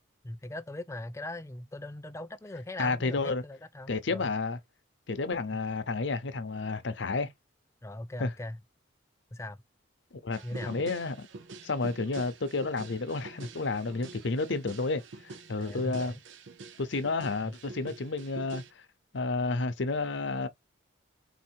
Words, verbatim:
Ừ, thì cái đó tôi biết mà, cái đó thì tôi đâu, đâu, đâu trách mấy người khác À đâu, mấy thì người khác tôi tôi đâu trách đâu. kể tiếp Ờ, à, kể tiếp cái thằng à, thằng ấy à, cái thằng à, thằng Khải ấy. rồi ok ok. Sao? Là Như thằng nào? đấy à, xong rồi kiểu như là tôi kêu nó làm gì nó cũng làm, nó cũng làm được, kiểu, kiểu như nó tin tưởng tôi ấy. Ừ, À, tôi tin à, tưởng. tôi xin nó hả, tôi xin nó chứng minh, à, à, xin nó